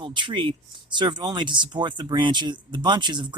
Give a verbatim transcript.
tree served only to support the branches, the bunches of